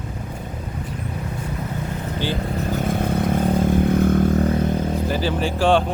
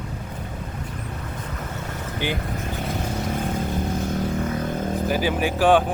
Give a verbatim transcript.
Okay. Stadium Merdeka.